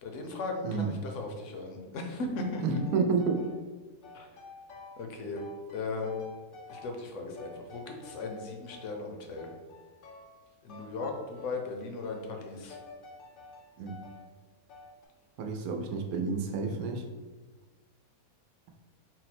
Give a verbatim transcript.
Bei den Fragen kann ich besser auf dich hören. Okay, äh, ich glaube, die Frage ist einfach. Wo gibt es ein Sieben-Sterne-Hotel? In New York, Dubai, Berlin oder in Paris? Hm. Paris glaube ich nicht, Berlin safe nicht.